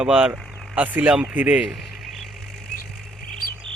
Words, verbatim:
আবার আসিলাম ফিরে।